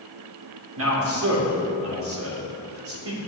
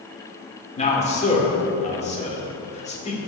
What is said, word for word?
Now, sir, I said, speak